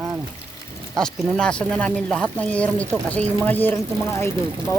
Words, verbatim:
Tapos pinunasan na namin lahat ng yero nito kasi yung mga yero nito mga idol,